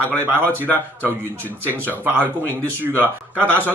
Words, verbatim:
下個禮拜開始咧就完全正常化去供應啲書㗎啦。家大家想